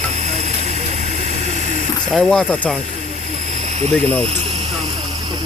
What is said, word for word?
It's a water tank we're digging out.